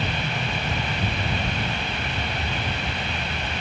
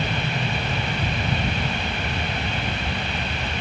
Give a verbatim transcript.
(no speech)